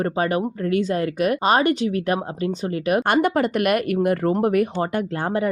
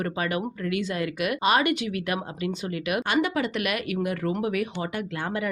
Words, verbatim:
ஒரு படம் ரிலீஸ் ஆயிருக்கு, ஆடு ஜீவிதம் அப்படின்னு சொல்லிட்டு. அந்த படத்துல இவங்க ரொம்பவே ஹாட்டா கிளாமரா